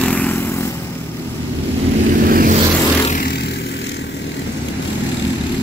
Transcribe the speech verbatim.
(no speech)